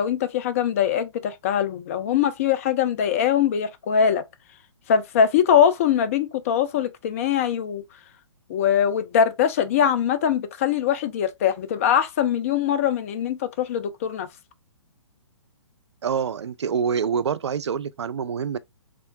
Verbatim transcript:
لو انت في حاجة مضايقاك بتحكيها لهم، لو هما في حاجة مضايقاهم بيحكوها لك. ف- ففي تواصل ما بينكوا، تواصل اجتماعي و... و... والدردشة دي عامة بتخلي الواحد يرتاح، بتبقى احسن مليون مرة من ان انت تروح لدكتور نفسي. اه انت و- وبرضه عايز اقول لك معلومه مهمه